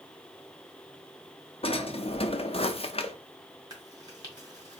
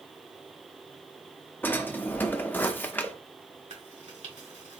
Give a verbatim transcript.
(no speech)